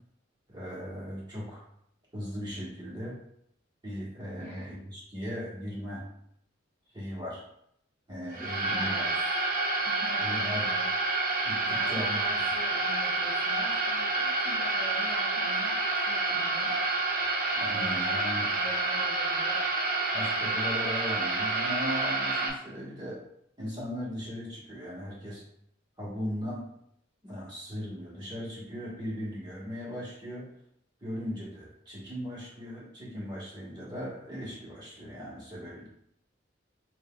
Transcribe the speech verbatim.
Ee, çok hızlı bir şekilde bir e, ilişkiye girme şeyi var. E, eğilimi var. Bunlar gittikçe Nasıl ünlü diyorsunuz? Peki kimyagerini yeltenme kişi ünlü. aynen yani Reklam ünlü. başkaları öğrenmiyor. Bunların öğrenmesinin sebebi de insanlar dışarı çıkıyor. Yani herkes kabuğundan e, sıyrılıyor. Dışarı çıkıyor, birbirini görmeye başlıyor. Görünce de çekim başlıyor. Çekim başlayınca da ilişki başlıyor yani sebebi.